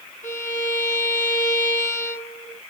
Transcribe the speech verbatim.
(no speech)